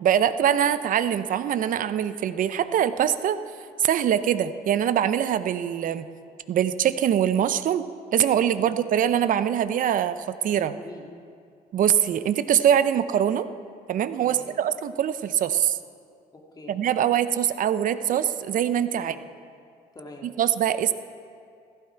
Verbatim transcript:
بدأت بقى إن أنا أتعلّم فاهمة، إن أنا أعمل في البيت، حتى الباستا سهلة كده، يعني أنا باعملها بال بالchicken والmushroom لازم أقول لِك برضه الطريقة اللي أنا باعملها بيها خطيرة. بُصّي، أنتِ بتسلقي عادي المكرونة تمام، هو السر أصلًا كلّه في الصوص، أوكي. تعمليها بقى white sauce أو red sauce زي ما أنتِ عايزة. في تمام. صوص بقى اس